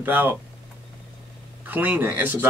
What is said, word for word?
about cleaning. It's about